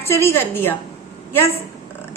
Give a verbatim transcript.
fracture ही कर दिया या